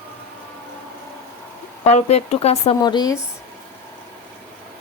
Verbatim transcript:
অল্প একটু কাঁচামরিচ,